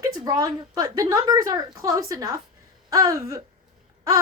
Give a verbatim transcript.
it's wrong, but the numbers are close enough of